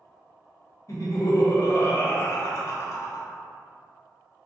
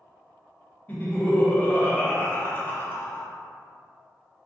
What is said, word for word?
(no speech)